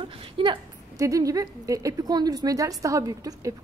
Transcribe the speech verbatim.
Yine dediğim gibi epikondylus medialis daha büyüktür.